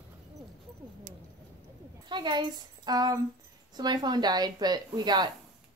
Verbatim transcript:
Hi guys. Um, so my phone died, but we got